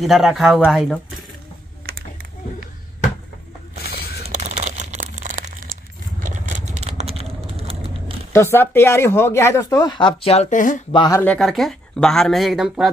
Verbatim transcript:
इधर रखा हुआ है लोग। तो सब तैयारी हो गया है दोस्तों, अब चलते हैं बाहर लेकर के। बाहर में ही एकदम पूरा